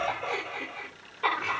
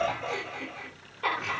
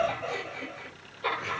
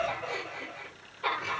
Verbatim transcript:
(no speech)